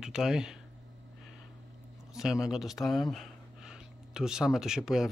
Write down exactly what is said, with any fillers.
Tutaj samego dostałem. Tu same to się pojawi.